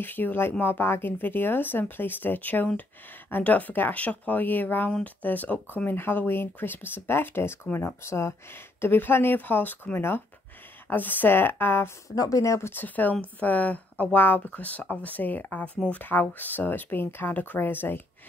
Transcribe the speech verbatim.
If you like more bargain videos, then please stay tuned. And don't forget, I shop all year round. There's upcoming Halloween, Christmas and birthdays coming up, so there'll be plenty of hauls coming up. As I say, I've not been able to film for a while because obviously I've moved house, so it's been kind of crazy.